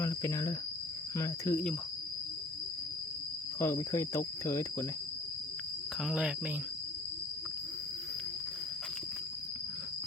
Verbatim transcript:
มันเป็นอะไรมันถืออยู่บ่ก็ไม่เคยตกเธอทุกคนเลยครั้งแรกนี่